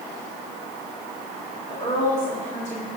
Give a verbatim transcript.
The Earls of Huntingdon